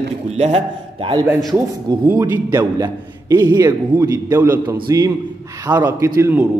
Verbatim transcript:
دي كلها. تعالي بقى نشوف جهود الدولة. ايه هي جهود الدولة لتنظيم حركة المرور؟